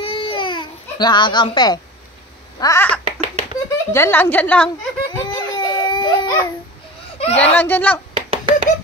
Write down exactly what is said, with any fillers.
Nakakampe. Ah! Diyan lang, diyan lang. Diyan lang, diyan lang.